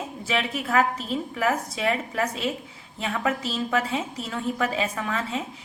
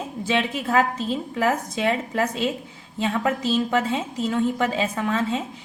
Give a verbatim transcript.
Z की घात तीन प्लस जेड प्लस एक, यहाँ पर तीन पद हैं, तीनों ही पद असमान हैं।